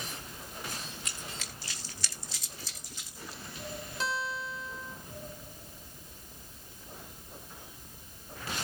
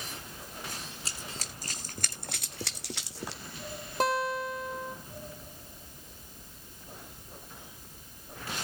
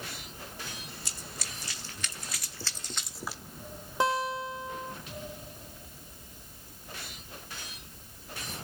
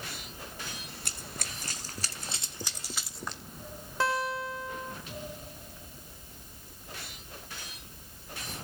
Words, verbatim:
(no speech)